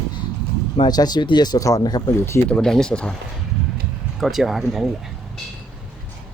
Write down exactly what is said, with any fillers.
มาใช้ชีวิตที่ยโสธรนะครับมาอยู่ที่ตะวันแดงยโสธรก็เที่ยวหากันอย่างนี้แหละ